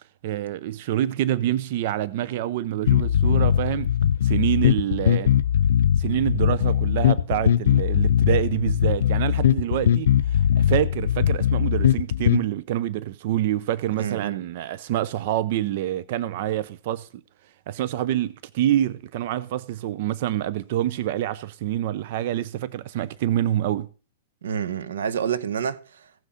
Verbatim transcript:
آه، الشريط كده بيمشي على دماغي اول ما بشوف الصورة، فاهم؟ سنين ال سنين الدراسة كلها بتاعت ال- الابتدائي دي بالذات. يعني انا لحد دلوقتي فاكر فاكر اسماء مدرسين كتير من اللي كانوا بيدرسوا لي، وفاكر مثلا اسماء صحابي اللي كانوا معايا في الفصل. اسماء صحابي الكتير اللي كانوا معايا في الفصل، سو- مثلا ما قابلتهمش بقالي عشر سنين ولا حاجة، لسه فاكر اسماء كتير منهم قوي. امم انا عايز اقول لك ان انا